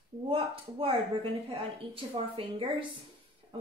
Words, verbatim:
what word we're going to put on each of our fingers.